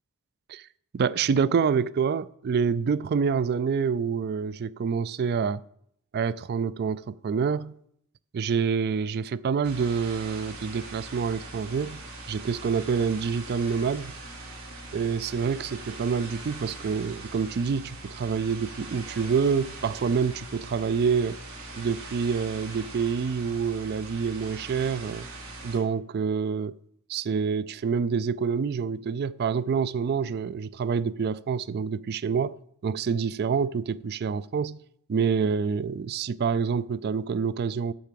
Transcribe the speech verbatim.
Bah, je suis d'accord avec toi. Les deux premières années où euh, j'ai commencé à, à être en auto-entrepreneur, j'ai, j'ai fait pas mal de, de déplacements à l'étranger. J'étais ce qu'on appelle un digital nomade. Et c'est vrai que c'était pas mal du tout parce que, comme tu dis, tu peux travailler depuis où tu veux. Parfois même, tu peux travailler euh, depuis euh, des pays où euh, la vie est moins chère. Donc, euh, c'est, tu fais même des économies, j'ai envie de te dire. Par exemple, là, en ce moment, je, je travaille depuis la France et donc depuis chez moi. Donc, c'est différent. Tout est plus cher en France. Mais euh, si, par exemple, tu as l'occasion